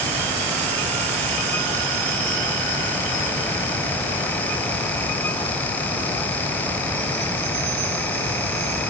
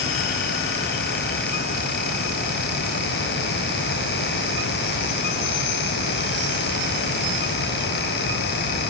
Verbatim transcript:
(no speech)